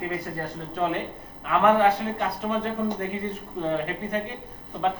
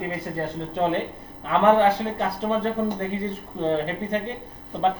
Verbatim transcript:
মেসেজে আসলে চলে। আমার আসলে কাস্টমার যখন দেখি যে হ্যাপি থাকে তো বাট